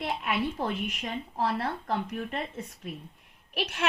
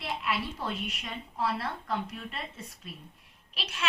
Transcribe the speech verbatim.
any position on a computer screen. It has